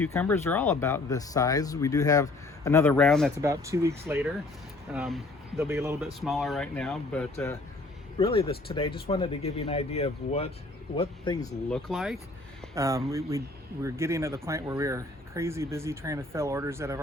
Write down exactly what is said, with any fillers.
Cucumbers are all about this size. We do have another round that's about two weeks later. Um, they'll be a little bit smaller right now, but uh, really this today just wanted to give you an idea of what what things look like. Um, we, we, we're getting to the point where we are crazy busy trying to fill orders out of our